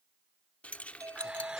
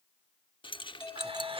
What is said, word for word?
(no speech)